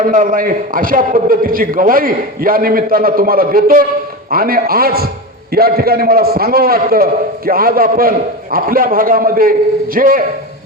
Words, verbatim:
नाही अशा पद्धतीची गवाही या निमित्तानं तुम्हाला देतो। आणि आज या ठिकाणी मला सांगावं वाटतं की आज आपण आपल्या भागामध्ये जे